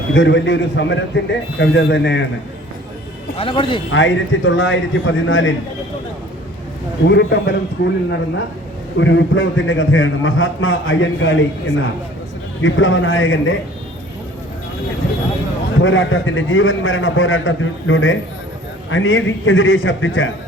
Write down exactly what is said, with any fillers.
ഇതൊരു വലിയൊരു സമരത്തിന്റെ കവിത തന്നെയാണ്. ആയിരത്തി തൊള്ളായിരത്തി പതിനാലിൽ ഊരുട്ടമ്പലം സ്കൂളിൽ നടന്ന ഒരു വിപ്ലവത്തിന്റെ കഥയാണ്. മഹാത്മാ അയ്യൻകാളി എന്ന വിപ്ലവ നായകന്റെ പോരാട്ടത്തിന്റെ ജീവൻ മരണ പോരാട്ടത്തിലൂടെ അനീതിക്കെതിരെ ശബ്ദിച്ച